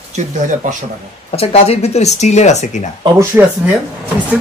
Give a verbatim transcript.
চোদ্দ হাজার পাঁচশো টাকা। আচ্ছা, কাজের ভিতরে স্টিলের আছে কিনা? অবশ্যই আছে ভাইয়া।